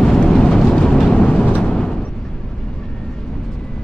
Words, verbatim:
(no speech)